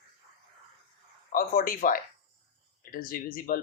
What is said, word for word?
or forty-five. It is divisible